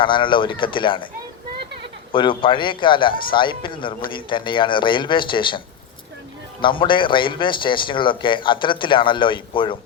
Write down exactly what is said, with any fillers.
കാണാനുള്ള ഒരുക്കത്തിലാണ്. ഒരു പഴയകാല സായിപ്പിന് നിർമ്മിതി തന്നെയാണ് റെയിൽവേ സ്റ്റേഷൻ. നമ്മുടെ റെയിൽവേ സ്റ്റേഷനുകളിലൊക്കെ അത്തരത്തിലാണല്ലോ ഇപ്പോഴും.